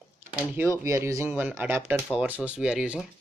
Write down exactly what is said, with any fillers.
and here we are using one adapter power source we are using.